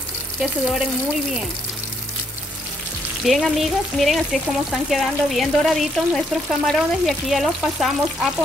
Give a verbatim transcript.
que se doren muy bien. Bien amigos, miren así es como están quedando bien doraditos nuestros camarones y aquí ya los pasamos a poner.